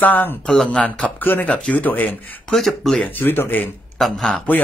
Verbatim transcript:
สร้างพลังงานขับเคลื่อนให้กับชีวิตตัวเองเพื่อจะเปลี่ยนชีวิตตัวเองต่างหาก